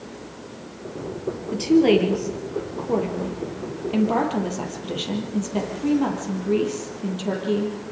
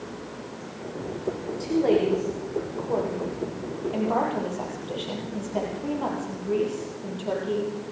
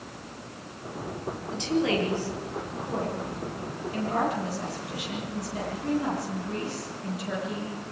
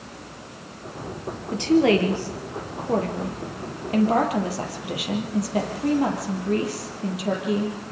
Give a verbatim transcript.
The two ladies, accordingly, embarked on this expedition, and spent three months in Greece, in Turkey,